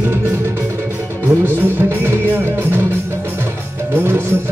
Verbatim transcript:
वो सुन गया वो सुन